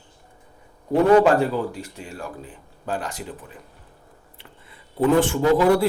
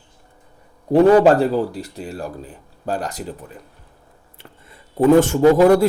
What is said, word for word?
কোনো বাজে গ্রহ দৃষ্টি লগ্নে বা রাশির ওপরে, কোনো শুভ গ্রহ